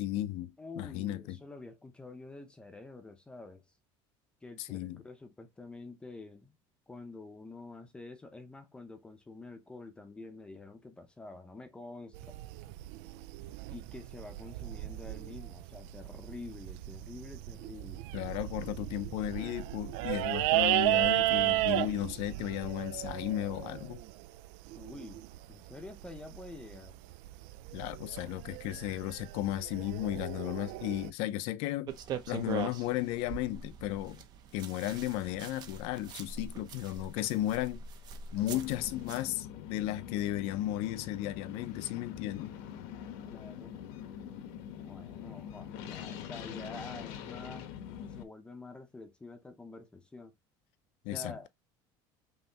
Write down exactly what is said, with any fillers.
Sí mismo, Uy, imagínate. eso lo había escuchado yo del cerebro, ¿sabes? Que el Sí, cerebro supuestamente cuando uno hace eso, es más, cuando consume alcohol también me dijeron que pasaba, no me consta, y que se va consumiendo a él mismo, o sea, terrible, terrible, terrible. claro, acorta tu tiempo de vida y, por- y es más probabilidad de que, digo, yo no sé, te vaya a dar un Alzheimer o algo. Uy, ¿en serio hasta allá puede llegar? Claro, o sea, lo que es que el cerebro se coma a sí mismo y las neuronas, y, o sea, yo sé que Footsteps las neuronas across. mueren diariamente, pero que mueran de manera natural, su ciclo, pero no que se mueran muchas más de las que deberían morirse diariamente, ¿sí me entiendes? Claro. Bueno, oh, ya está, ya es más, se vuelve más reflexiva esta conversación. O sea, Exacto.